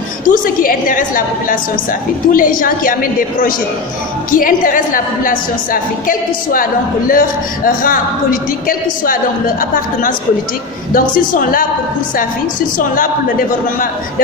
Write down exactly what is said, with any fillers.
Tout ce qui intéresse la population Safi, tous les gens qui amènent des projets qui intéressent la population Safi, quel que soit donc leur rang politique, quelle que soit donc leur appartenance politique. Donc s'ils sont là pour, pour Safi, s'ils sont là pour le développement